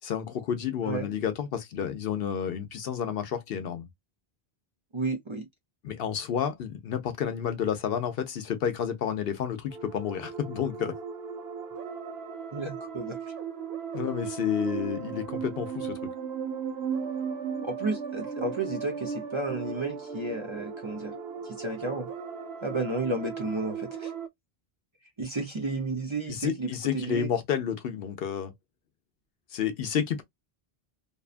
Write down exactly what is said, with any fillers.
C'est un crocodile ou un Ouais. alligator parce qu'il a ils ont une, heu, une puissance dans la mâchoire qui est énorme. Oui, oui. Mais en soi, l n'importe quel animal de la savane, en fait, s'il se fait pas écraser par un éléphant, le truc, il peut pas mourir. Donc heu, Incroyable. non, non, mais c'est il est complètement fou ce truc. En plus, heu, en plus, dis-toi que c'est pas un animal qui est, heu, comment dire? Qui se tient à carreau. Ah bah non, il embête tout le monde, en fait. Il sait qu'il est immunisé, il Il sait sait qu'il est il sait qu'il est protégé. immortel le truc, donc heu, c'est il sait qu'il p